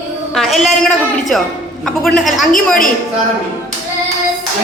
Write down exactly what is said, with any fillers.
ആ എല്ലാരും കൂടെ പിടിച്ചോ. അപ്പൊ അങ്കി മോടി